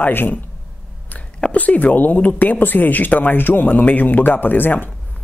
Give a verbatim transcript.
É possível, ao longo do tempo se registra mais de uma no mesmo lugar, por exemplo?